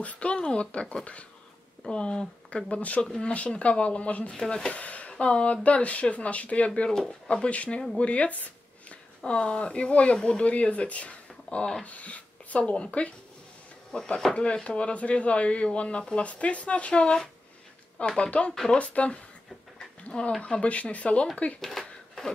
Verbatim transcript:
Ну вот так вот, о, как бы нашинковала, можно сказать. А, дальше, значит, я беру обычный огурец. А, его я буду резать а, соломкой. Вот так вот. Для этого разрезаю его на пласты сначала, а потом просто а, обычной соломкой